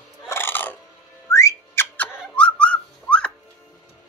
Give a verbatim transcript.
(no speech)